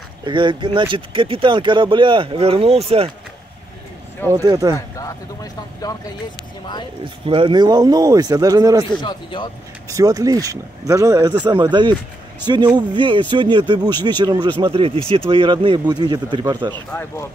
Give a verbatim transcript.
Значит, капитан корабля вернулся. Все, вот это. Да, ты думаешь, там пленка есть, снимает? Не волнуйся, даже не раз. Все отлично. Даже это самое, Давид. Сегодня, сегодня ты будешь вечером уже смотреть, и все твои родные будут видеть этот репортаж. Дай Бог.